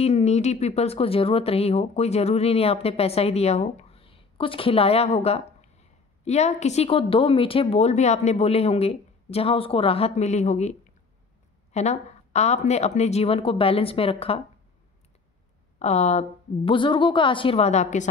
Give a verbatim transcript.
Needy peoples को ज़रूरत रही हो, कोई ज़रूरी नहीं आपने पैसा ही दिया हो, कुछ खिलाया होगा या किसी को दो मीठे बोल भी आपने बोले होंगे जहाँ उसको राहत मिली होगी, है ना। आपने अपने जीवन को बैलेंस में रखा। बुज़ुर्गों का आशीर्वाद आपके साथ